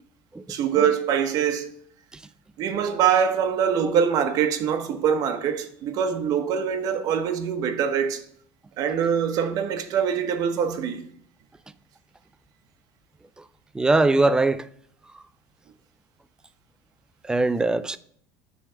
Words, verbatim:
sugar, spices. We must buy from the local markets, not supermarkets, because local vendor always give better rates and uh, sometimes extra vegetable for free. Yeah, you are right. And uh,